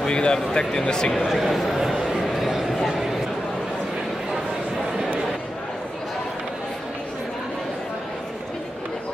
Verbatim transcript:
We are detecting the signal.